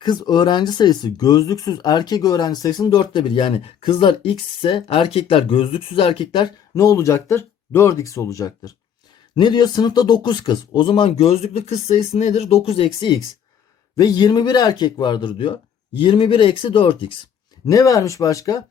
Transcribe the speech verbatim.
kız öğrenci sayısı gözlüksüz erkek öğrenci sayısının dörtte bir. Yani kızlar x ise erkekler gözlüksüz erkekler ne olacaktır? dört x olacaktır. Ne diyor? Sınıfta dokuz kız. O zaman gözlüklü kız sayısı nedir? dokuz eksi x. Ve yirmi bir erkek vardır diyor. yirmi bir eksi dört x. Ne vermiş başka?